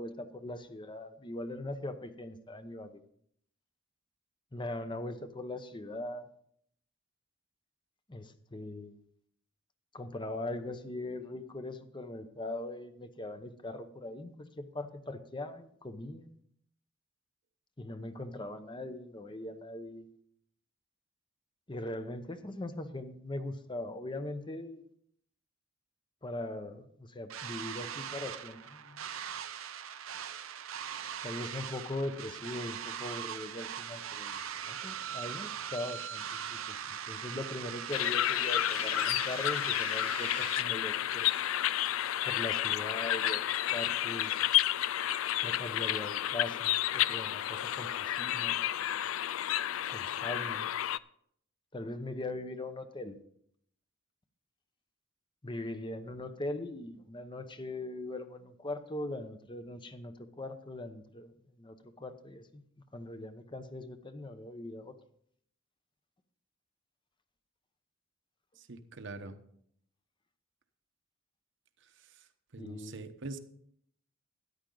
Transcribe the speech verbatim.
vuelta por la ciudad, igual era una ciudad pequeña, estaba en Ibagué. Me daba una vuelta por la ciudad, este, compraba algo así de rico en el supermercado y me quedaba en el carro por ahí, en cualquier parte parqueaba y comía. Y no me encontraba a nadie, no veía a nadie. Y realmente esa sensación me gustaba. Obviamente, para, o sea, vivir así para siempre, tal vez un poco depresivo, un poco aburrido ya al final, pero no sé, a mí me gustaba bastante. Entonces, entonces lo primero que haría sería agarrar un carro y empezar a dar vueltas como loco por, por la ciudad, y a los parques, me cambiaría de casa, tendría una casa con piscina, con sauna. Tal vez me iría a vivir a un hotel. Viviría en un hotel y una noche duermo en un cuarto, la otra noche en otro cuarto, la otra en otro cuarto y así. Y cuando ya me canse de ese hotel me voy a vivir a otro. Sí, claro. Pues no Y sé, pues